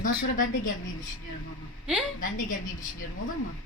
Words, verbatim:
Bundan sonra ben de gelmeyi düşünüyorum ama. He? Ben de gelmeyi düşünüyorum, olur mu?